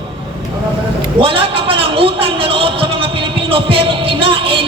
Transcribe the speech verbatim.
Wala ka palang utang na loob sa mga Pilipino pero kinain